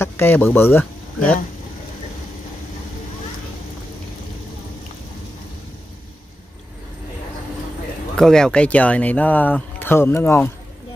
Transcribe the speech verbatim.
tất cái bự bự á. Hết. Dạ. Có rau cây trời này nó thơm nó ngon.